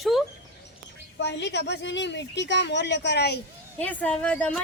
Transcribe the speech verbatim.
पहली तपस्विनी मिट्टी का मोर लेकर आई। हे सर्वदमन